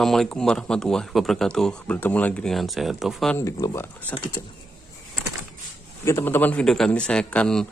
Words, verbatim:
Assalamualaikum warahmatullahi wabarakatuh. Bertemu lagi dengan saya Tovan di Global Sakti Channel. Oke teman-teman, video kali ini saya akan